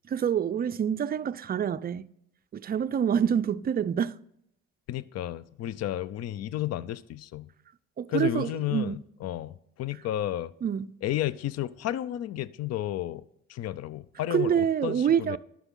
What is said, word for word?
그래서 우리 진짜 생각 잘해야 돼. 우리 잘못하면 완전 도태된다. 그니까 우리 진짜 우리 이도저도 안 될 수도 있어. 어, 그래서 그래서, 요즘은 음, 어 보니까 음. 에이아이 기술 활용하는 게 좀 더 중요하더라고. 활용을 근데 어떤 식으로 오히려 해.